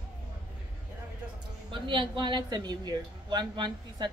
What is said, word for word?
But me I go and like semi weird. One one piece of